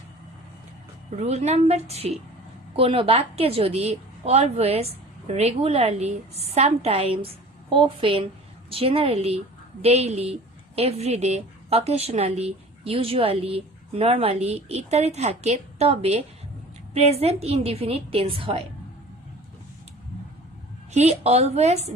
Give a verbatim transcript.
Rule number three, কোনো বাক্যে যদি always, regularly, sometimes, often, generally, daily, everyday, occasionally, usually, normally ইত্যাদি থাকে তবে প্রেজেন্ট ইনডিফিনিট টেন্স হয়। He always